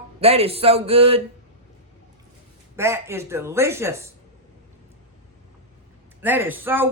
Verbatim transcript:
That is so good. That is delicious. That is so